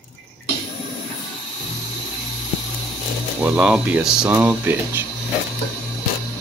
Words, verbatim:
Well, I'll be a son of a bitch.